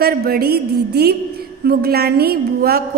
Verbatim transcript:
कर बड़ी दीदी मुगलानी बुआ को